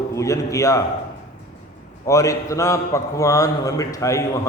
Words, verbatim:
पूजन किया और इतना पकवान व मिठाई वहाँ